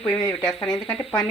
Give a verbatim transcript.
పొయ్యి మీద పెట్టేస్తాను, ఎందుకంటే పన్నీర్